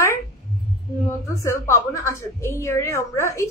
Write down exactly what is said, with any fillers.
আর মতো সেল পাবো না। আচ্ছা এই ইয়ারে আমরা এই